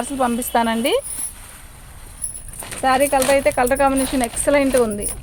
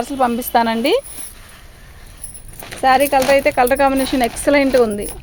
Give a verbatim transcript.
అసలు పంపిస్తానండి. శారీ కలర్ అయితే colour combination excellent ఉంది.